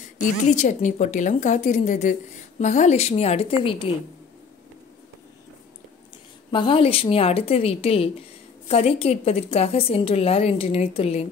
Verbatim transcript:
இட்லி சட்னி பொட்டிலும் காத்திருந்தது. மகாலட்சுமி அடுத்த வீட்டில் மகாலட்சுமி அடுத்த வீட்டில் கதை கேட்பதற்காக சென்றுள்ளார் என்று நினைத்துள்ளேன்.